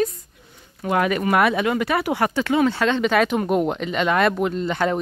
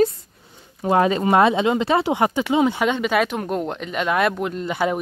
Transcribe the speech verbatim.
ومعاه الالوان بتاعته، وحطيت لهم الحاجات بتاعتهم جوه، الالعاب والحلويات.